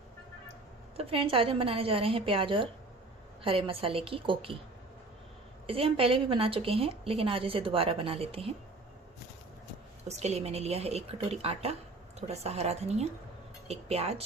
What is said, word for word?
तो फ्रेंड्स, आज हम बनाने जा रहे हैं प्याज और हरे मसाले की कोकी। इसे हम पहले भी बना चुके हैं, लेकिन आज इसे दोबारा बना लेते हैं। उसके लिए मैंने लिया है एक कटोरी आटा, थोड़ा सा हरा धनिया, एक प्याज,